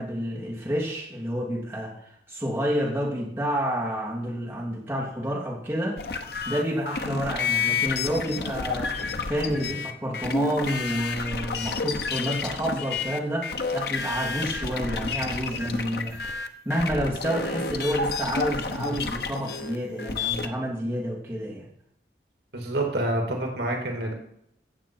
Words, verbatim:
بالفريش اللي هو بيبقى صغير ده وبيتباع عند ال... عند بتاع الخضار او كده، ده بيبقى احلى ورق عنب. لكن اللي هو بيبقى فاهم اللي بيبقى في برطمان ومحطوط وناس حافظه والكلام ده، لا بيبقى عجوز شويه. يعني ايه عجوز؟ لان مهما لو استوى تحس اللي هو لسه عاوز عاوز يتطبخ زياده، يعني او يتعمل زياده وكده يعني. بالظبط، انا اتفق معاك ان